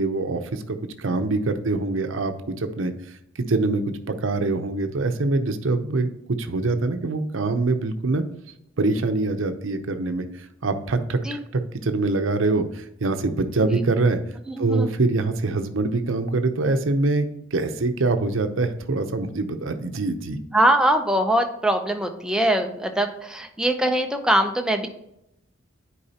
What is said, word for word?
वो ऑफिस का कुछ काम भी करते होंगे, आप कुछ अपने किचन में कुछ पका रहे होंगे, तो ऐसे में डिस्टर्ब कुछ हो जाता है ना कि वो काम में बिल्कुल ना परेशानी आ जाती है करने में। आप ठक ठक जी, ठक ठक किचन में लगा रहे हो, यहाँ से बच्चा भी जी। कर रहा है, हुँ, तो हुँ। फिर यहाँ से हस्बैंड भी काम कर रहे, तो ऐसे में कैसे क्या हो जाता है, थोड़ा सा मुझे बता दीजिए जी। हाँ, हाँ, बहुत प्रॉब्लम होती है। मतलब ये कहें तो काम तो मैं भी